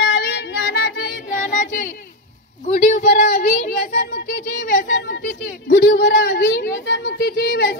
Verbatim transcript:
ज्ञानाची ज्ञानाची गुढी उभारावी व्यसनमुक्तीची व्यसनमुक्तीची गुढी उभारावी व्यसनमुक्तीची व्यसन